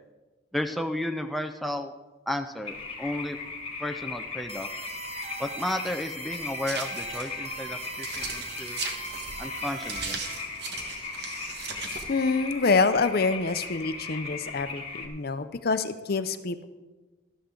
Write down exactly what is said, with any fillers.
There's no universal answer, only personal trade-off. What matters is being aware of the choice instead of drifting into unconsciousness. Hmm, well, awareness really changes everything, no? Because it gives people